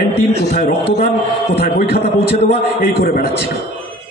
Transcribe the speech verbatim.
Canteen, কোথায় রক্তদান, কোথায় বই খাতা পৌঁছে দেওয়া, এই করে বেড়াচ্ছে।